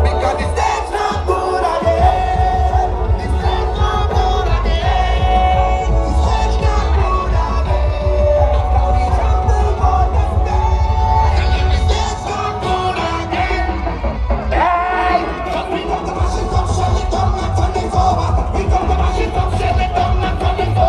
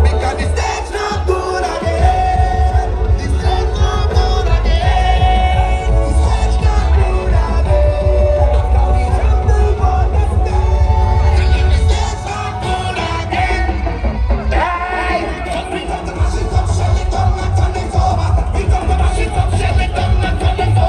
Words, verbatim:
Because this thing's not good again. This thing's not good again. This thing's not good again. Now we have to understand. This thing's not good again. Hey! We got the machine up, shut it down, and turn it over. We got the machine up, shut it down, and turn it over.